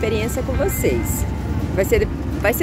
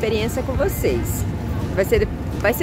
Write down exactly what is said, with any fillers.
experiência com vocês. Vai ser, vai ser